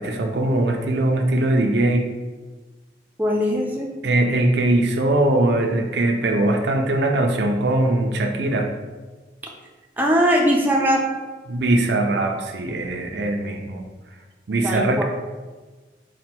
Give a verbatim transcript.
Eh, Son como un estilo, un estilo de D J. ¿Cuál es ese? El, el que hizo, el que pegó bastante una canción con Shakira. Ah, Bizarrap. Bizarrap, sí, es el mismo. Tal Bizarrap, cual.